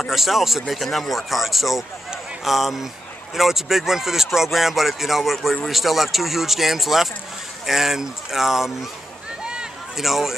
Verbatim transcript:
ourselves and making them work hard. So, um, you know, it's a big win for this program, but, it, you know, we, we still have two huge games left. And, um, you know,